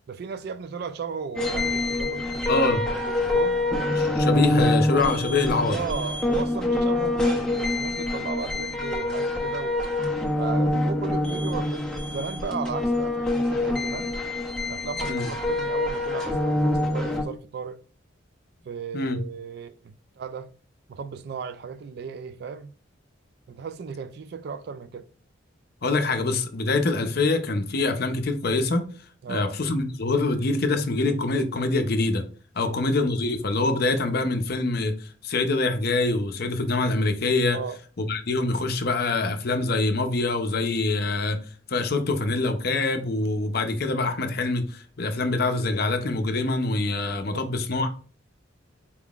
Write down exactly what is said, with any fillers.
ده في ناس يا ابني طلعت شبهه وعملت اه شبيه شبيه شبيه العوض. اه هو اصلا مش شبهه، بس الناس بتطلع بقى ترند وحاجات كده و- فبيجيبوا الفيديو. زمان بقى على العكس بقى، فاكر مثلا زمان افلام مم. احمد حلمي اول ما طلع مثلا في ظرف طارق، مم. في بتاع ده مطب صناعي، الحاجات اللي هي ايه، فاهم؟ انت حاسس ان كان في فكره اكتر من كده؟ اقول لك حاجه، بص، بدايه الالفيه كان في افلام كتير كويسه. آه، اه. خصوصا ظهور جيل كده اسمه جيل الكوميديا, الكوميديا الجديده او الكوميديا النظيفه، اللي هو بدايه بقى من فيلم صعيدي رايح جاي وصعيدي في الجامعه الامريكيه. اه. وبعديهم يخش بقى افلام زي مافيا وزي آه، شورت وفانيلا وكاب. وبعد كده بقى احمد حلمي بالافلام بتاعته زي جعلتني مجرما ومطب مم. صناعي.